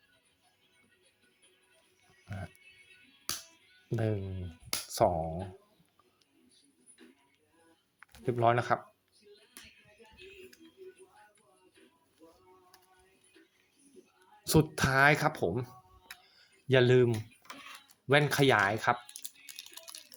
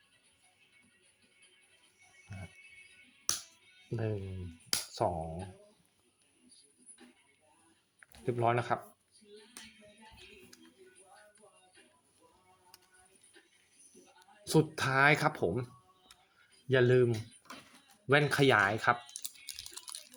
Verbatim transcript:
หนึ่ง สองเรียบร้อยนะครับสุดท้ายครับผมอย่าลืมแว่นขยายครับ